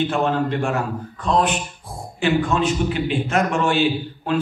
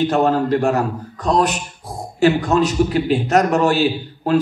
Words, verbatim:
میتوانم ببرم. کاش امکانش بود که بهتر برای اون